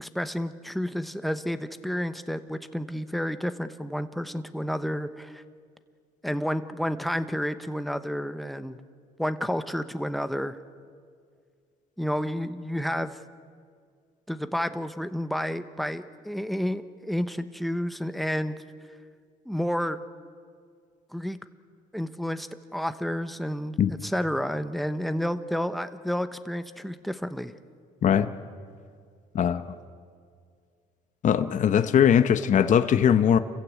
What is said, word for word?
expressing truth as, as they've experienced it, which can be very different from one person to another, and one, one time period to another, and one culture to another. You know, you, you have the, the Bible's written by, by a, ancient Jews and, and more Greek influenced authors and mm-hmm. et cetera, and, and, and they'll, they'll, they'll experience truth differently. Right. Uh, well, that's very interesting. I'd love to hear more